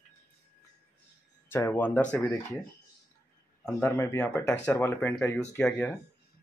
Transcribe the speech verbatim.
चाहे वो अंदर से भी देखिए, अंदर में भी यहाँ पे टेक्सचर वाले पेंट का यूज़ किया गया है।